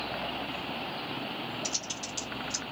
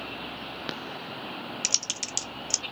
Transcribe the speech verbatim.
(no speech)